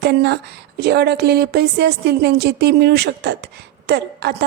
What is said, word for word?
त्यांना जे अडकलेले पैसे असतील त्यांचे ते मिळू शकतात. तर आता